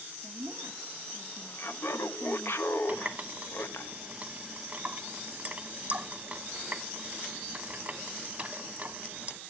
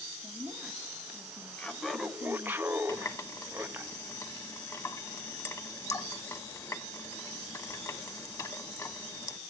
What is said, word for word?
You better watch out.